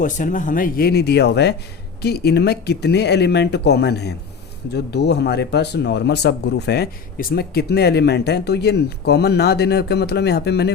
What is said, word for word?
Question में हमें ये नहीं दिया हुआ है कि इनमें कितने एलिमेंट कॉमन हैं। जो दो हमारे पास नॉर्मल सब ग्रुप हैं इसमें कितने एलिमेंट हैं, तो ये कॉमन ना देने का मतलब यहाँ पे मैंने